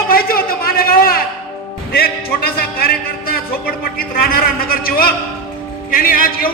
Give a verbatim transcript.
पाहिजे होतं माझ्या गावात. एक छोटासा कार्यकर्ता झोपडपट्टीत राहणारा नगरसेवक यांनी आज